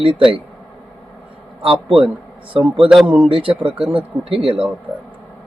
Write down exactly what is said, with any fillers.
ताई, आपण संपदा मुंडेच्या प्रकरणात कुठे गेला होता?